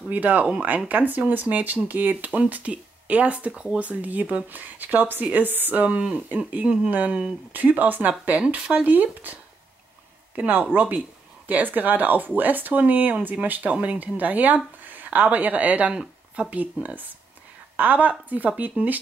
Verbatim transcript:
wieder um ein ganz junges Mädchen geht und die erste große Liebe. Ich glaube, sie ist ähm, in irgendeinen Typ aus einer Band verliebt. Genau, Robbie. Der ist gerade auf U S-Tournee und sie möchte da unbedingt hinterher, aber ihre Eltern verbieten es. Aber sie verbieten nicht